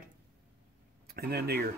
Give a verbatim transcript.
And then your